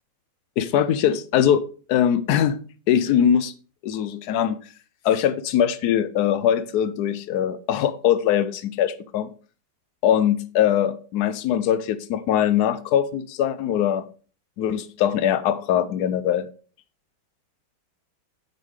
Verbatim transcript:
Ich frage mich jetzt, also ähm, ich muss so, so, keine Ahnung, aber ich habe zum Beispiel äh, heute durch äh, Outlier ein bisschen Cash bekommen. Und äh, meinst du, man sollte jetzt nochmal nachkaufen sozusagen oder würdest du davon eher abraten generell?